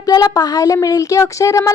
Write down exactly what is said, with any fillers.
आपल्याला पाहायला मिळेल की अक्षय रमाला